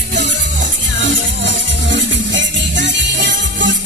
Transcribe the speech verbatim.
(no speech)